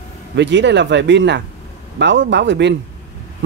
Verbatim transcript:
Vị trí đây là về pin nè, báo báo về pin.